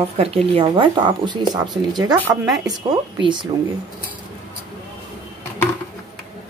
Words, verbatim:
Of करके लिया हुआ है, तो आप उसी हिसाब से लीजिएगा। अब मैं इसको पीस लूंगी।